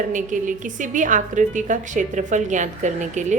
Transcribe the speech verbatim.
करने के लिए किसी भी आकृति का क्षेत्रफल ज्ञात करने के लिए